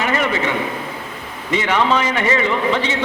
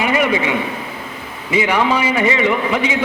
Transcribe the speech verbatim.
ಹೇಳಬೇಕು ನಾನು. ನೀ ರಾಮಾಯಣ ಹೇಳು, ಮಜ್ಜಿಗೆ